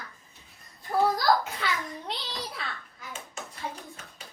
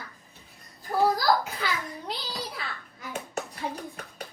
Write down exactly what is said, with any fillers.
저도 갑니다. 아니, 자기